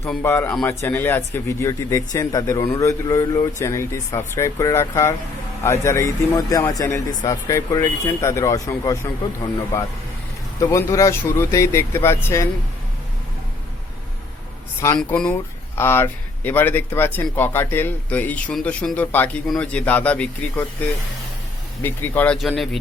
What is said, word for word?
প্রথমবার আমার চ্যানেলে আজকে ভিডিওটি দেখছেন তাদের অনুরোধ রইল চ্যানেলটি সাবস্ক্রাইব করে রাখার, আর যারা ইতিমধ্যে আমার চ্যানেলটি সাবস্ক্রাইব করে রেখেছেন তাদের অসংখ্য অসংখ্য ধন্যবাদ। তো বন্ধুরা, শুরুতেই দেখতে পাচ্ছেন সানকনুর আর এবারে দেখতে পাচ্ছেন ককাটেল। তো এই সুন্দর সুন্দর পাখিগুলো যে দাদা বিক্রি করতে বিক্রি করার জন্য